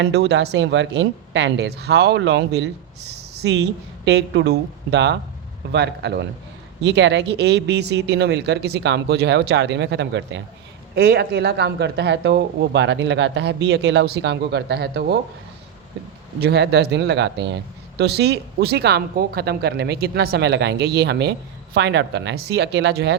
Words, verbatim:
and do the same work in ten days. How long will C take to do the work alone? ये कह रहा है कि A B C तीनों मिलकर किसी काम को जो है वो चार दिन में ख़त्म करते हैं. ए अकेला काम करता है तो वो बारह दिन लगाता है, बी अकेला उसी काम को करता है तो वो जो है दस दिन लगाते हैं. तो सी उसी काम को ख़त्म करने में कितना समय लगाएंगे ये हमें फाइंड आउट करना है. सी अकेला जो है